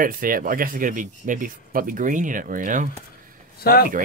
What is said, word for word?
Outfit, but I guess it's gonna be maybe might be green. You don't really know. So might be green.